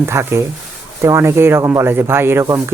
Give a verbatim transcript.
থাকে। তো অনেকেই এরকম বলে যে ভাই এরকম